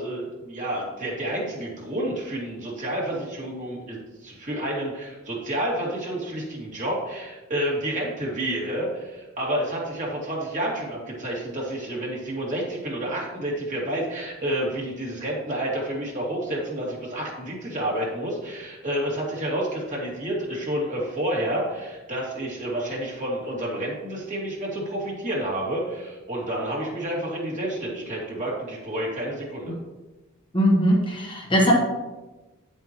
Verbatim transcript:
Ja, der, der einzige Grund für eine Sozialversicherung, für einen sozialversicherungspflichtigen Job äh, die Rente wäre. Aber es hat sich ja vor zwanzig Jahren schon abgezeichnet, dass ich, wenn ich siebenundsechzig bin oder achtundsechzig, wer weiß, äh, wie ich dieses Rentenalter für mich noch hochsetzen, dass ich bis achtundsiebzig arbeiten muss. Äh, es hat sich herauskristallisiert, äh, schon äh, vorher, dass ich äh, wahrscheinlich von unserem Rentensystem nicht mehr zu profitieren habe. Und dann habe ich mich einfach in die Selbstständigkeit gewagt und ich bereue keine Sekunde. Mhm. Das hat